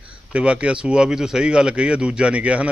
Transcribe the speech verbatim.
ਤੇ ਬਾਕੀ ਆ ਸੂਆ ਵੀ ਤੂੰ ਸਹੀ ਗੱਲ ਕਹੀ ਆ, ਦੂਜਾ ਨਹੀਂ ਕਿਹਾ ਹਨਾ